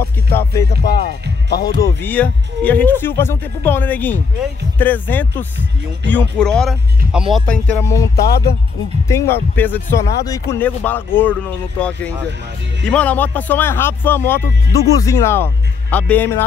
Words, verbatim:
que tá feita pra, pra rodovia. E a gente conseguiu fazer um tempo bom, né, neguinho? trezentos e um por hora. A moto tá inteira montada, tem uma peso adicionado e com o nego bala gordo no, no toque ainda. E, mano, a moto passou mais rápido, foi a moto do Guzinho lá, ó. A B M lá.